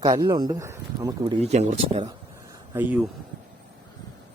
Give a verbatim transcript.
കല്ലുണ്ട്, നമുക്കിവിടെ ഇരിക്കാം കുറച്ച് നേരം. അയ്യോ,